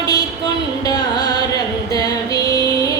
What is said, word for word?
கொண்டார் அந்த